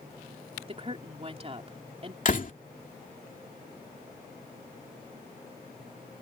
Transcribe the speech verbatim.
The curtain went up, and